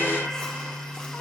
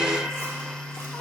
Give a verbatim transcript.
(no speech)